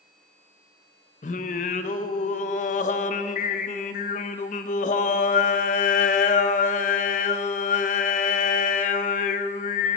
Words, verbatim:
(no speech)